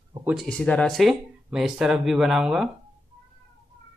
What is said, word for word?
और कुछ इसी तरह से मैं इस तरफ भी बनाऊंगा।